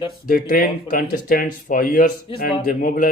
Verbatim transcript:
They train contestants for years and they mobilize